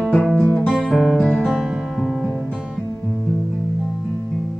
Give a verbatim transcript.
(no speech)